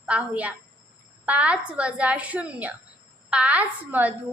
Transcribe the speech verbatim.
पाहूया. पाच वजा शून्य. पाच मधून